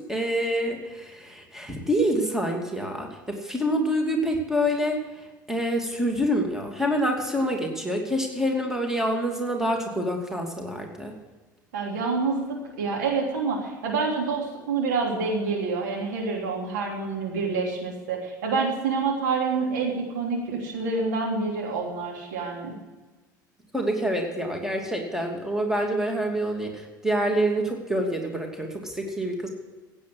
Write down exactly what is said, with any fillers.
Eee, değildi sanki ya. Ya, film o duyguyu pek böyle, eee, sürdürmüyor. Hemen aksiyona geçiyor. Keşke Harry'nin böyle yalnızlığına daha çok odaklansalardı. Ya yalnızlık ya evet ama ya bence dostluk bunu biraz dengeliyor. Yani Harry, Ron, Hermione'nin birleşmesi. Ya bence sinema tarihinin en ikonik üçlülerinden biri onlar yani. Konik evet ya gerçekten ama bence böyle Hermione diğerlerini çok gölgede bırakıyor. Çok zeki bir kız